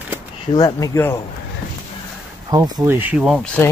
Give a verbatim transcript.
She let me go. Hopefully she won't say